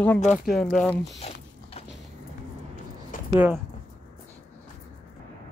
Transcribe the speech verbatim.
I'm back and um, yeah.